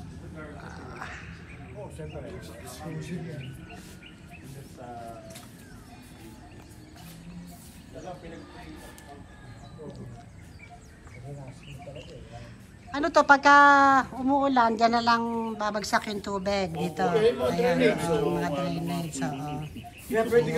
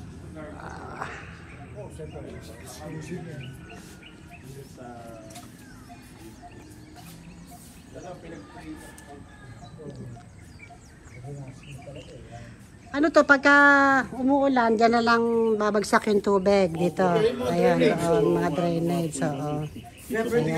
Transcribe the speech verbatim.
Ah. Oh, siyempre. Ano to, pagka umuulan, dyan na lang babagsak yung tubig dito. Ayan, oh, mga drainage. So, oh.